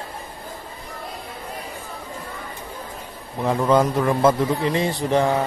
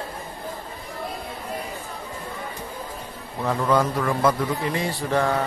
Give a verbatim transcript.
Pengaturan tempat duduk ini sudah